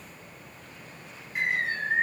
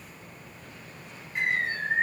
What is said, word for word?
(no speech)